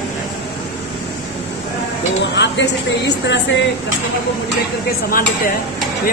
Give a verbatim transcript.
तो आप देख सकते हैं इस तरह से कस्टमर को मोटिवेट करके सामान देते हैं।